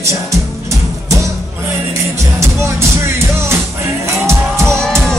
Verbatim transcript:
ninja. One tree, oh.